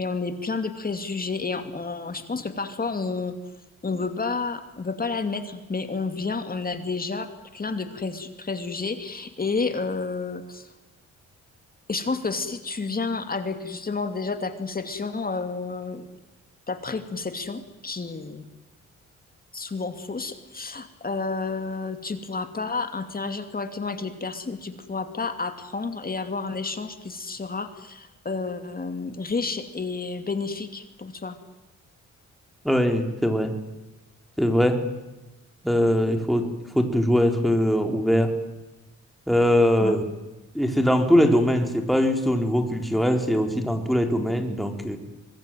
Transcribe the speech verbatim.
Et on est plein de préjugés. Et on- je pense que parfois, on on veut pas, on veut pas l'admettre, mais on vient, on a déjà plein de présu- préjugés. Et, euh, et je pense que si tu viens avec justement déjà ta conception, euh, ta préconception, qui est souvent fausse, euh, tu pourras pas interagir correctement avec les personnes, tu pourras pas apprendre et avoir un échange qui sera euh, riche et bénéfique pour toi. Oui, c'est vrai. C'est vrai. Euh, il faut, il faut toujours être euh, ouvert. Ouais. Euh, et c'est dans tous les domaines. C'est pas juste au niveau culturel, c'est aussi dans tous les domaines. Donc, euh,